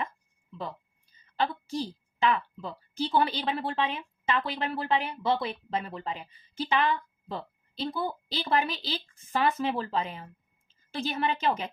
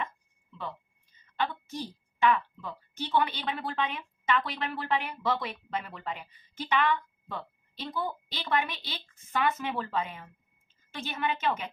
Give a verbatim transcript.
ब। अब की ता ब, की को हम एक बार में बोल पा रहे हैं, ता को एक बार में बोल पा रहे हैं, ब को एक बार में बोल पा रहे हैं। की ता ब, इनको एक बार में एक सांस में बोल पा रहे हैं हम, तो ये हमारा क्या हो गया,